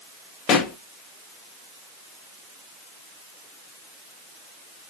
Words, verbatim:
(no speech)